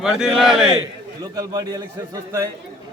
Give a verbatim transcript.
Local body elections వస్తాయి.